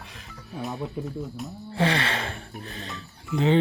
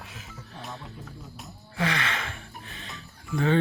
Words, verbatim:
Umabot kami doon, no?